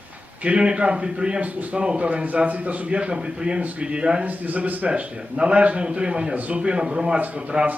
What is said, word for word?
Керівникам підприємств, установ та організацій та суб'єктам підприємницької діяльності забезпечити належне утримання зупинок громадського транспорту